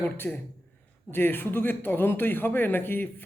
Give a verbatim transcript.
করছে যে শুধু কি তদন্তই হবে নাকি